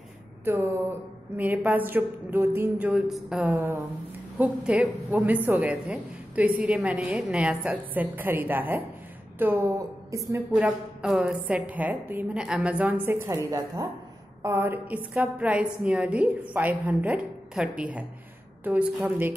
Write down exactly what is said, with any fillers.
तो मेरे पास जो दो तीन जो हुक थे वो मिस हो गए थे, तो इसीलिए मैंने ये नया सा सेट खरीदा है। तो इसमें पूरा आ, सेट है, तो ये मैंने अमेज़ॉन से ख़रीदा था और इसका price nearly five hundred thirty है। तो इसको हम देख